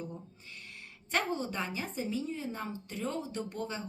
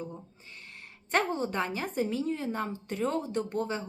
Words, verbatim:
Це голодання замінює нам трьохдобове